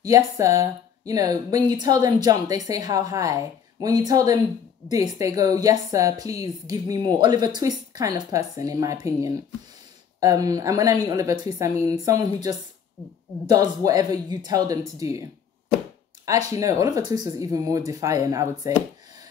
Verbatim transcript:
yes, sir. You know, when you tell them jump, they say how high. When you tell them this, they go, yes, sir, please give me more. Oliver Twist kind of person, in my opinion. Um, and when I mean Oliver Twist, I mean someone who just does whatever you tell them to do. Actually, no, Oliver Twist was even more defiant, I would say.